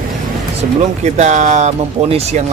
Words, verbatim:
Sebelum kita memvonis yang